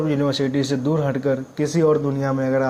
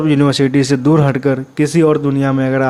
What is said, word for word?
university से दूर हटकर किसी और दुनिया में अगर